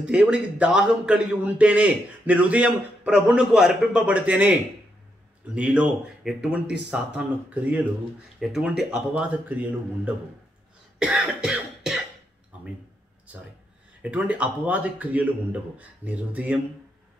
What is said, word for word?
దేవునికి దాహం కలిగి ఉంటేనే, నీ హృదయం ప్రభువునకు అర్పింపబడితేనే నీలో ఎటువంటి సాతాను క్రియలు, ఎటువంటి అపవాద క్రియలు ఉండవు. ఐ మీన్ సారీ ఎటువంటి అపవాద క్రియలు ఉండవు. నీ హృదయం